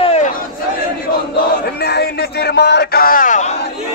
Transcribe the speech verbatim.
ন্যায় নীতির মার্কা।